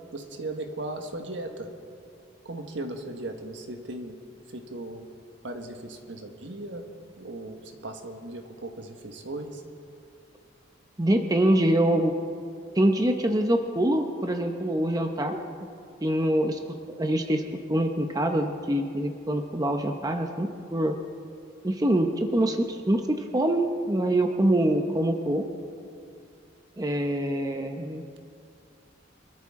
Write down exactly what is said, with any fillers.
você adequar a sua dieta. Como que anda a sua dieta? Você tem feito várias refeições ao dia? Ou você passa algum dia com poucas refeições? Depende, eu tem dia que às vezes eu pulo, por exemplo, o jantar. Tenho, a gente tem esse costume aqui em casa de, de vez em quando pular o jantar, assim, por, enfim, tipo, não sinto, não sinto fome, aí eu como, como pouco. É,